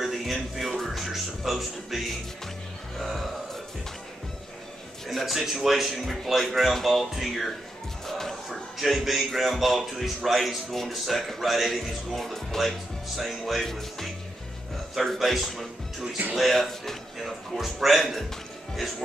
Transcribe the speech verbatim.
The infielders are supposed to be, uh, in that situation we play ground ball to your, uh, for J B, ground ball to his right, he's going to second, right at him, he's going to the plate. Same way with the uh, third baseman to his left, and, and of course Brandon is